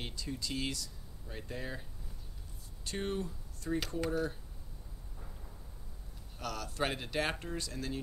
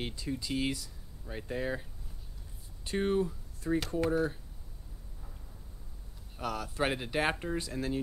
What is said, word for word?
Two T's right there. Two three quarter uh, threaded adapters, and then you